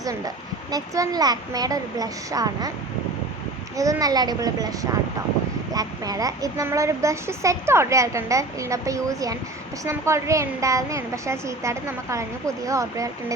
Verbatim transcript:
ഉണ്ട്. Next one ലാക്മേയുടെ ഒരു ബ്ലഷാണ്. ഇതും നല്ല അടിപൊളി ബ്ലഷാണ് കേട്ടോ, ലാക്മേയുടെ. ഇത് നമ്മളൊരു ബ്ലഷ് സെറ്റ് ഓർഡർ ചെയ്തിട്ടുണ്ട് ഇതിനൊപ്പം യൂസ് ചെയ്യാൻ. പക്ഷെ നമുക്ക് ഓൾറെഡി ഉണ്ടായിരുന്നതാണ്, പക്ഷേ ആ ചീത്തായിട്ട് നമ്മൾ കളഞ്ഞ് പുതിയ ഓർഡർ ചെയ്തിട്ടുണ്ട്.